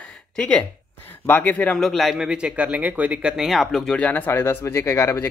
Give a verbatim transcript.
ठीक है। बाकी फिर हम लोग लाइव में भी चेक कर लेंगे, कोई दिक्कत नहीं है। आप लोग जुड़ जाना साढ़े दस बजे का ग्यारह बजे